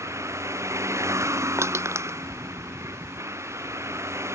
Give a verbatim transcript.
(no speech)